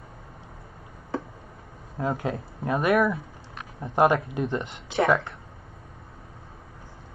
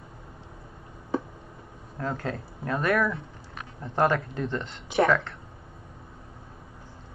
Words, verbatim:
Okay, now there, I thought I could do this. Check. Check.